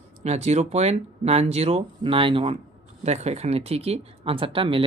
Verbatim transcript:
Zero point nine zero nine one. দেখো এখানে ঠিকই আনসারটা মেলে।